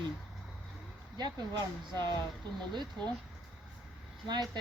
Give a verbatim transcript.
Дякую вам за ту молитву. Знаєте,